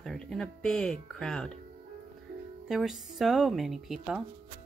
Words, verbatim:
in a big crowd. There were so many people.